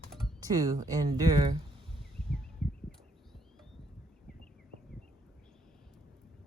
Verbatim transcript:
to endure.